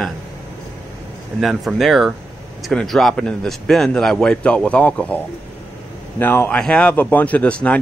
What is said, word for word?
And then from there, it's going to drop it into this bin that I wiped out with alcohol. Now, I have a bunch of this ninety